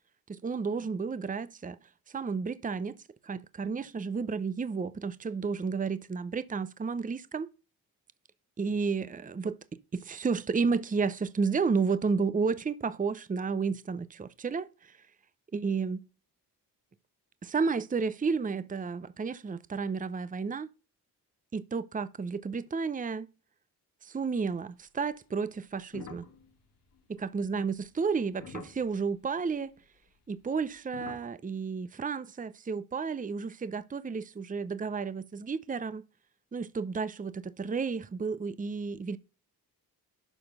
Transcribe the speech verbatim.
То есть он должен был играть, э, сам он британец, ха конечно же, выбрали его, потому что человек должен говорить на британском английском. И, э, вот и всё, что и макияж, всё, что он сделал, ну вот он был очень похож на Уинстона Черчилля. И сама история фильма- это, конечно же, Вторая мировая война и то, как Великобритания сумела встать против фашизма. И как мы знаем из истории, вообще все уже упали: и Польша, и Франция, все упали, и уже все готовились уже договариваться с Гитлером. Ну и чтоб дальше вот этот рейх был, и и вель